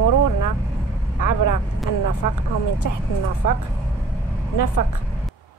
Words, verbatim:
مرورنا عبر النفق أو من تحت النفق، نفق